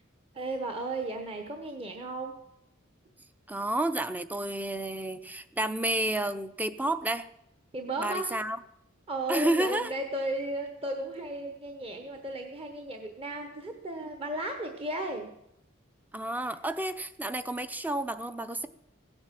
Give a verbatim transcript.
Ê bà ơi, dạo này có nghe nhạc không? Có, dạo này tôi đam mê ờ, K-pop đây. K-pop Bà á? thì sao? Ờ, dạo gần đây tôi tôi cũng hay nghe nhạc nhưng mà tôi lại hay nghe nhạc Việt Nam, tôi thích uh, ballad này kia ấy. À, ơ thế dạo này có mấy cái show bà có bà có xem?